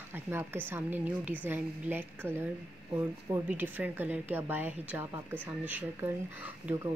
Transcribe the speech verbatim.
आज मैं आपके सामने न्यू डिज़ाइन ब्लैक कलर और और भी डिफरेंट कलर के अबाया हिजाब आपके सामने शेयर कर रही हूँ, जो